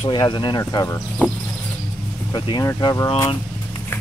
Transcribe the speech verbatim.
actually has an inner cover. Put the inner cover on,